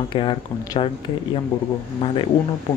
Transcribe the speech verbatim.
quedar con Schalke y Hamburgo, más de uno punto